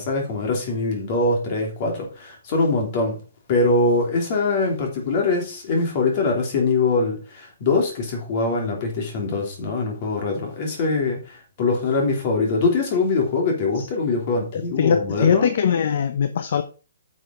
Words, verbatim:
sagas como de Resident Evil dos, tres, cuatro, son un montón. Pero esa en particular es, es mi favorita, la Resident Evil dos, que se jugaba en la PlayStation dos, ¿no? En un juego retro. Ese, por lo general, es mi favorito. ¿Tú tienes algún videojuego que te guste? ¿Algún videojuego antiguo o Fíjate, fíjate moderno? que me, me pasó